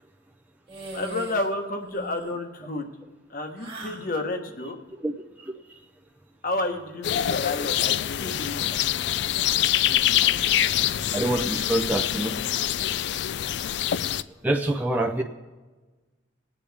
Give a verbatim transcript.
My brother, welcome to adulthood. Have you paid your rent though? How are you dealing with your landlord? Are you still paying? I don't want to discuss that, you know. Let's talk about our